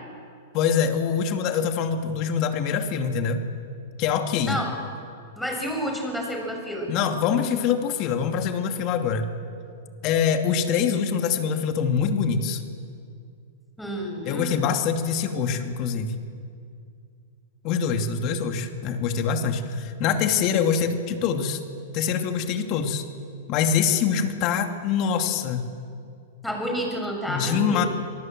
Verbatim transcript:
Pois é, o último da, eu tô falando do, do último da primeira fila, entendeu? Que é ok. Não, mas e o último da segunda fila? Não, vamos de fila por fila, vamos pra segunda fila agora. É, os três últimos da segunda fila estão muito bonitos. Hum. Eu gostei bastante desse roxo, inclusive. Os dois, os dois roxos, né? Gostei bastante. Na terceira, eu gostei de todos. Terceira fila, eu gostei de todos. Mas esse último tá, nossa. Tá bonito, não tá? Demais.